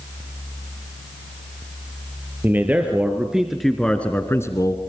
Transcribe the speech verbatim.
We may therefore repeat the two parts of our principle